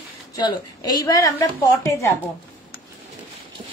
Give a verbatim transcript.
চলো এইবার আমরা পটে যাব।